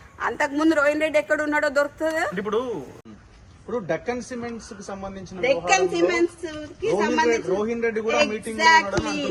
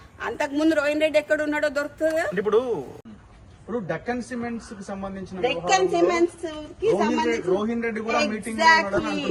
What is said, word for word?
అంతకు ముందు రోహిన్ రెడ్డి ఎక్కడ ఉన్నాడో దొరుకుతుంది. ఇప్పుడు ఇప్పుడు డెక్కన్ సిమెంట్స్ కి సంబంధించిన డెక్కన్ సిమెంట్స్ కి సంబంధించి రోహిన్ రెడ్డి కూడా మీటింగ్